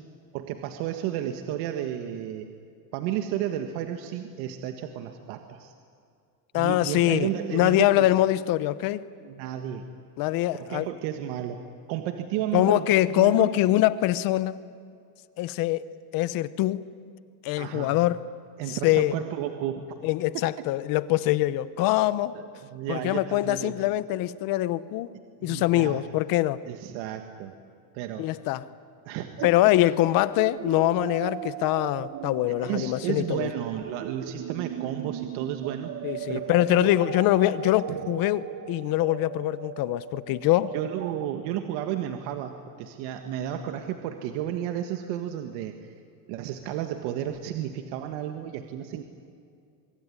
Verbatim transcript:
porque pasó eso de la historia de... Para mí la historia del Fighter C está hecha con las patas. Ah, y, sí. Y nadie habla del modo historia, ¿ok? Nadie. Nadie... ¿Por qué? Porque es malo. Competitivamente... ¿Cómo que, cómo que una persona, ese, es decir, tú, el Ajá. jugador... Entró en cuerpo Goku. En, exacto, lo poseí yo. ¿Cómo? Ya, ¿Por qué no me cuentas simplemente la historia de Goku y sus amigos? ¿Por qué no? Exacto. Pero... Y ya está. Pero hey, el combate no vamos a negar que está, está bueno, las es, animaciones es y todo. Bueno, la, el sistema de combos y todo es bueno. Sí, sí. Pero, pero te lo digo, yo no lo vi, yo lo jugué y no lo volví a probar nunca más, porque yo... Yo lo, yo lo jugaba y me enojaba, porque decía, me daba coraje porque yo venía de esos juegos donde las escalas de poder significaban algo y aquí no se...